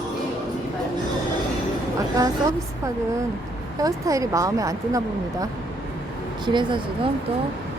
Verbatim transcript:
아까 서비스 받은 헤어스타일이 마음에 안 드나 봅니다. 길에서 지금 또